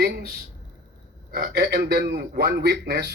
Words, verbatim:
things, uh, and then one witness